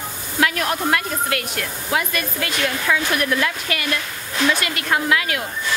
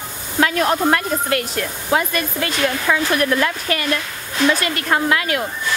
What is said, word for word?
Manual automatic switch. Once this switch turns to the left hand, the machine becomes manual.